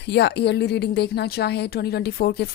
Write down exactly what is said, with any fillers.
या yearly reading देखना चाहे ट्वेंटी ट्वेंटी फोर के